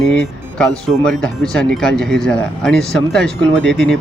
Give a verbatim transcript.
काल सोमवारी दहावीचा निकाल जाहीर झाला आणि समता हायस्कूलमध्ये तिने